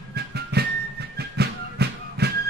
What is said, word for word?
(no speech)